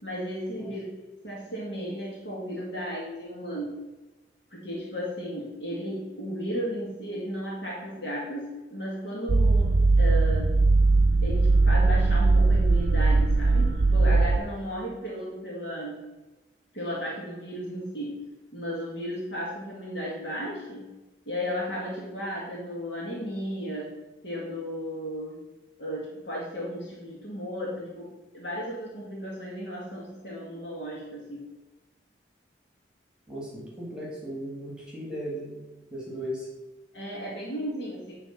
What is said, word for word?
Mas esse livro se assemelha, tipo, ao vírus da AIDS em humanos. Porque, tipo assim, ele, o vírus em si, ele não ataca os gatos, mas quando uh, ele, tipo, faz baixar um pouco a imunidade, sabe? Tipo, a gata não morre pelo, pela, pelo ataque do vírus em si, mas o vírus faz com que a imunidade baixe, e aí ela acaba, tipo, ah, tendo anemia, tendo, uh, tipo, pode ter algum tipo de tumor, então, tipo, várias outras complicações em relação ao sistema imunológico, assim. Nossa, muito complexo, eu não tinha ideia de- dessa doença. É, é bem ruimzinho, assim.